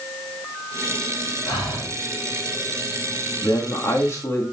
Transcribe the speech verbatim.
Then isolate